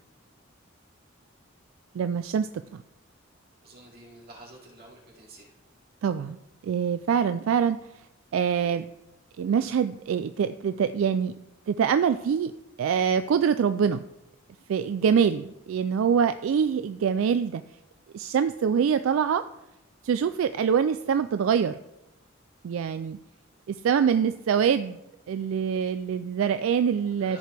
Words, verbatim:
لما الشمس تطلع. أظن دي من اللحظات اللي عمرك ما تنسيها. طبعا إيه فعلا فعلا آه مشهد إيه ت- ت- ت- يعني تتأمل فيه آه قدرة ربنا في الجمال، ان هو ايه الجمال ده. الشمس وهي طالعة تشوف الالوان السماء بتتغير، يعني السماء من السواد للزرقان